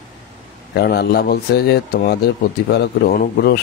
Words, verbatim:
কারণ আল্লাহ বলছে যে তোমাদের প্রতিপালকের অনুগ্রহ